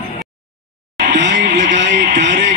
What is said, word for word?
time लगाई direct